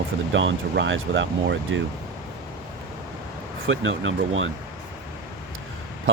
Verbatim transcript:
for the dawn to rise without more ado. Footnote number one.